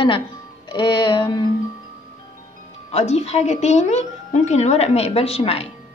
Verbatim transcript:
انا اضيف حاجة تاني ممكن الورق ما يقبلش معايا.